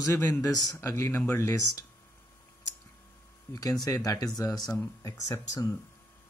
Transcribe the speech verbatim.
in this ugly number list, you can say that is uh, some exception